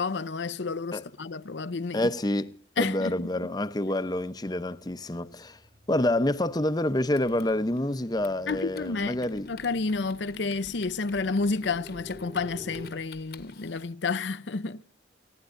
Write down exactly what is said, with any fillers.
trovano, eh, sulla loro Eh, strada eh probabilmente. sì, è vero, è vero, anche quello incide tantissimo. Guarda, mi ha fatto davvero piacere parlare di musica Anche per e me è stato magari carino perché sì, è sempre la musica, insomma, ci accompagna sempre in- nella vita.